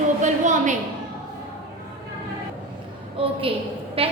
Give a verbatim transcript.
global warming. Okay.